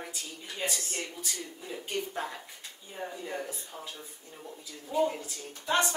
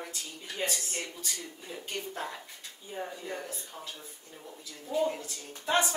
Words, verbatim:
yeah. to be able to, you know, give back, yeah, you yeah. know, as part of, you know, what we do in the well, community. That's